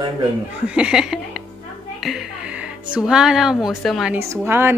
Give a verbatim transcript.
सुहाना मौसम आणि सुहानी